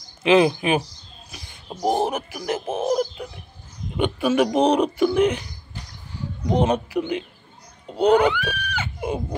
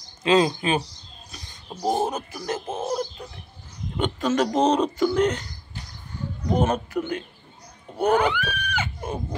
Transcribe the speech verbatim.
అయ్యో బోర్ వస్తుంది బోర్ వస్తుంది వస్తుంది బోర్ వస్తుంది బోర్ వస్తుంది బోర్ వస్తుంది